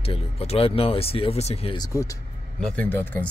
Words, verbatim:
tell you. But right now I see everything here is good. Nothing that can